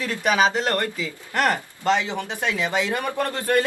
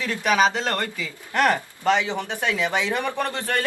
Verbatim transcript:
অতিরিক্ত আনা দিলে হইতে হ্যাঁ ভাই হতে চাই না ভাই আমার কোনো কিছু